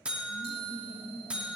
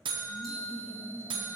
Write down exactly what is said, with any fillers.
(no speech)